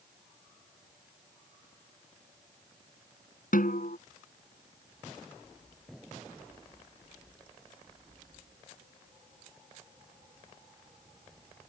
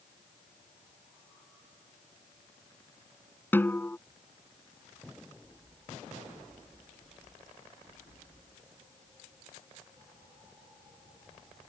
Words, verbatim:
(no speech)